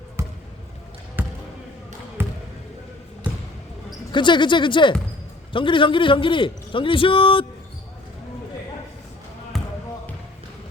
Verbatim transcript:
근처에 근처에 근처에 정길이 정길이 정길이 정길이 슛.